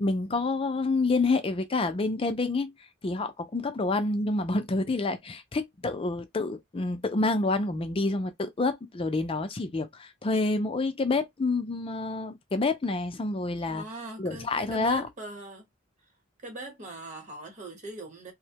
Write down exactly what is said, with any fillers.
Mình có liên hệ với cả bên camping ấy, thì họ có cung cấp đồ ăn, nhưng mà bọn tớ thì lại thích tự tự ừm, tự mang đồ ăn của mình đi, xong rồi tự ướp, rồi đến đó chỉ việc thuê mỗi cái bếp ừm, ờ, cái bếp này, xong rồi là À, lửa cái trại cái thôi á. bếp, ơ, cái bếp mà họ thường sử dụng để